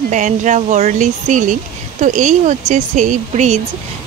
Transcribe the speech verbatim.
Bandra Warli ceiling. তো এই হচ্ছে সেই ব্রিজ